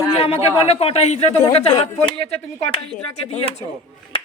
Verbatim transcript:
তুমি আমাকে বলো কটা হিজড়া তোমার কাছে হাত ফলিয়েছে, তুমি কটা হিজড়াকে দিয়েছো?